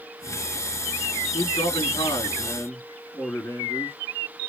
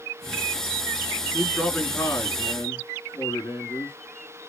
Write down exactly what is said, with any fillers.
Keep dropping ties, man, ordered Andrews.